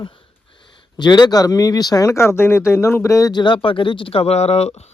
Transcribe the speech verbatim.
ਜਿਹੜੇ ਗਰਮੀ ਵੀ ਸਹਿਣ ਕਰਦੇ ਨੇ ਤੇ ਇਹਨਾਂ ਨੂੰ ਵੀਰੇ ਜਿਹੜਾ ਆਪਾਂ ਕਰੀਏ ਚਟਕਾਰਾ